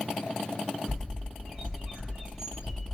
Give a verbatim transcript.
(no speech)